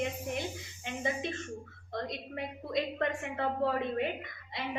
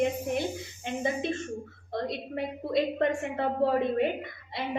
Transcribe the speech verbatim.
cells and the tissue. Uh, it make to eight percent of body weight, and